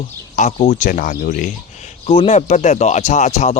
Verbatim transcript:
အားကိုးကျင်တာမျိုးတွေကိုနဲ့ပတ်သက်တော့အခြားအခြား